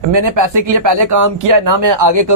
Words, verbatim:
मैंने पैसे के लिए पहले काम किया, ना मैं आगे